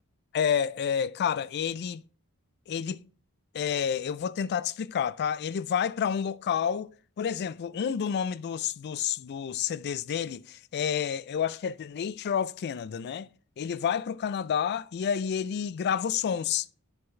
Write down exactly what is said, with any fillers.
É, é, cara, ele, ele, é, eu vou tentar te explicar, tá? Ele vai para um local, por exemplo, um do nome dos, dos, dos C Ds dele é, eu acho que é The Nature of Canada, né? Ele vai para o Canadá e aí ele grava os sons.